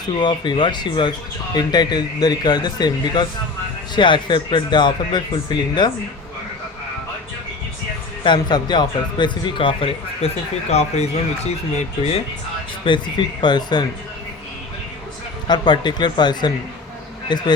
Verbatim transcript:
of reward, she was entitled to record the same because she accepted the offer by fulfilling the terms of the offer. Specific offer. Specific offer is one which is made to a specific person or particular person. A